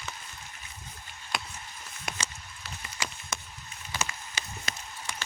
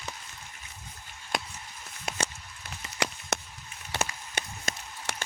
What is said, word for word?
(no speech)